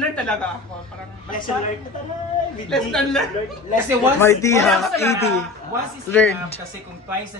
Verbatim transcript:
Learn talaga ako. Parang lesson learned na talaga. Lesson learned. Lesson once. My D ha, E D. Once is enough kasi kung twice